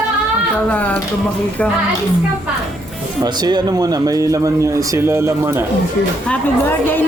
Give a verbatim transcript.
Akala tumaki kang... Aalis ka pa. Ah, si ano muna, may laman nyo, sila lang muna. Happy birthday!